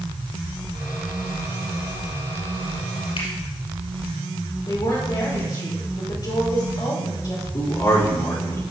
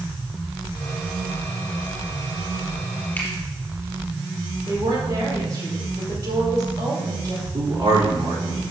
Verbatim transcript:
They weren't there yesterday, but the door was open just Who are you, Martin?